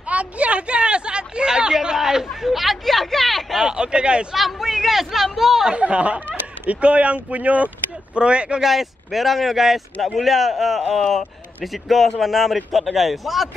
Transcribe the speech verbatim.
Agia guys, agia. Agia guys. Agia guys. Ah, oke okay, guys. Lambui guys, lambui. Iko yang punya proyek ko guys. Berang yo guys. Nak boleh uh, uh, risiko semana meritot guys.